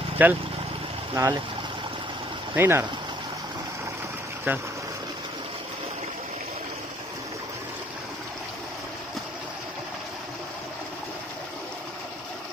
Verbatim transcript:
चल नहा ले, नहीं नहा रहा, चल।